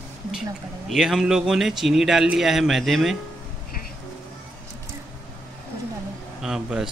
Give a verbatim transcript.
ये हम लोगों ने चीनी डाल लिया है मैदे में। हाँ बस